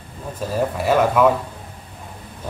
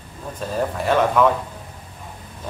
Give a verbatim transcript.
nó sẽ khỏe lại thôi.